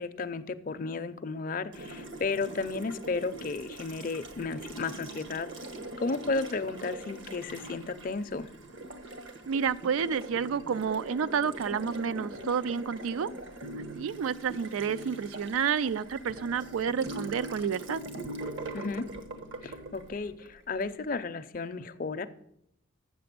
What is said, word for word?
Directamente por miedo a incomodar, pero también espero que genere me ansi- más ansiedad. ¿Cómo puedo preguntar sin que se sienta tenso? Mira, puedes decir algo como, he notado que hablamos menos, ¿todo bien contigo? Así muestras interés sin presionar y la otra persona puede responder con libertad. Ujú. Ok, a veces la relación mejora,